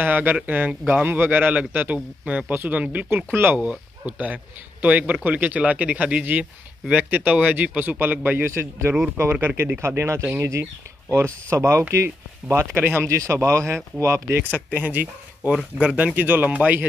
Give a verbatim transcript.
अगर घाम वगैरह लगता है तो पशुधन बिल्कुल खुला हुआ होता है। तो एक बार खोल के चला के दिखा दीजिए। व्यक्तित्व है जी, पशुपालक भाइयों से ज़रूर कवर करके दिखा देना चाहिए जी। और स्वभाव की बात करें हम जी, स्वभाव है वो आप देख सकते हैं जी। और गर्दन की जो लंबाई है